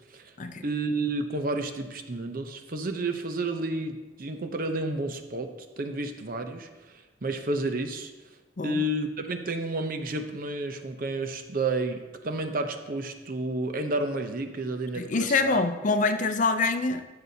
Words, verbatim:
Ok. eh, com vários tipos de noodles. Fazer, fazer ali, encontrar ali um bom spot, tenho visto vários, mas fazer isso. Boa. Eh, também tenho um amigo japonês com quem eu estudei que também está disposto em dar umas dicas ali na Isso é decoração. bom. Convém teres alguém.